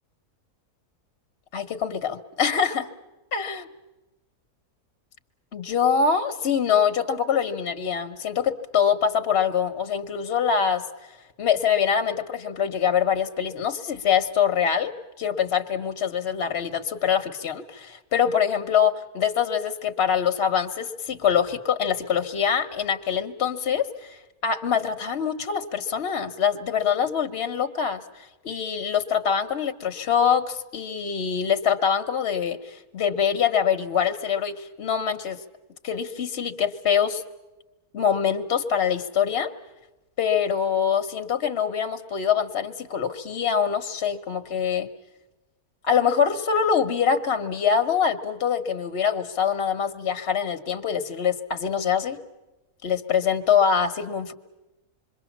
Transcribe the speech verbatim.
Ay, qué complicado. Yo, sí, no, yo tampoco lo eliminaría. Siento que todo pasa por algo. O sea, incluso las... me- se me viene a la mente, por ejemplo, llegué a ver varias pelis. No sé si sea esto real. Quiero pensar que muchas veces la realidad supera la ficción. Pero, por ejemplo, de estas veces que para los avances psicológicos, en la psicología, en aquel entonces, ah, maltrataban mucho a las personas. Las, de verdad las volvían locas. Y los trataban con electroshocks y les trataban como de debería de averiguar el cerebro y no manches, qué difícil y qué feos momentos para la historia, pero siento que no hubiéramos podido avanzar en psicología o no sé, como que a lo mejor solo lo hubiera cambiado al punto de que me hubiera gustado nada más viajar en el tiempo y decirles, así no se hace. Les presento a Sigmund Freud.